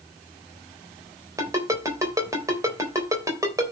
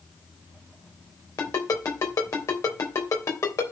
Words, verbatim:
(no speech)